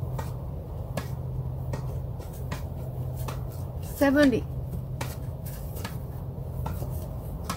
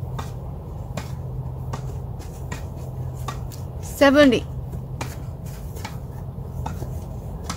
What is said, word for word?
seventy,